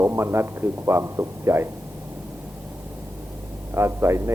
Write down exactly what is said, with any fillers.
โสมนัสคือความสุขใจอาศัยใน